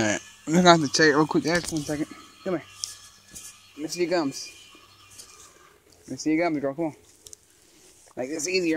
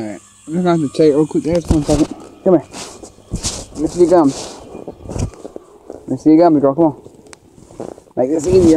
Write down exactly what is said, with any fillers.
We're going to check it real quick, guys. One second. Come here. Let me see your gums. Let me see your gums, girl. Come on. Make this easier.